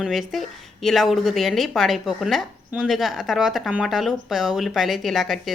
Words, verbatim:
నూనె వేస్తే ఇలా ఉడుకుతాయండి పాడైపోకుండా. ముందుగా తర్వాత టమాటాలు ఉల్లిపాయలు అయితే ఇలా కట్ చేసి